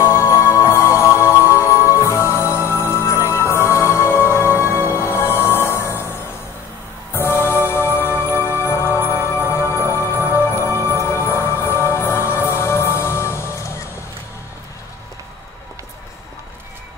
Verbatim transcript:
(no speech)